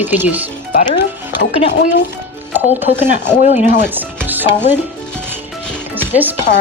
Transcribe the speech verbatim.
You could use butter, coconut oil, cold coconut oil, you know how it's solid? Because this part